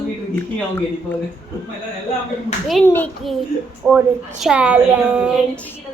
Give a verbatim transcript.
இன்னைக்கு ஒரு சேலஞ்ச்